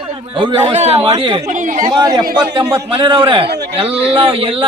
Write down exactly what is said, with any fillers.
ಅವ್ಯವಸ್ಥೆ ಮಾಡಿ ಸುಮಾರು ಎಪ್ಪತ್ತೆಂಬತ್ತು ಮನೆಯವ್ರೆ ಎಲ್ಲ ಎಲ್ಲ